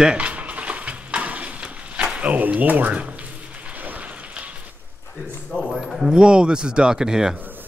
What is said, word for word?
Dang. Oh, Lord. Whoa, this is dark in here.